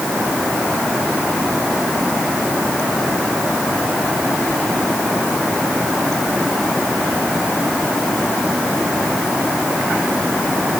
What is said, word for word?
(no speech)